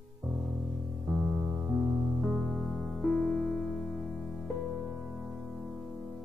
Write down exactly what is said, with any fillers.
(no speech)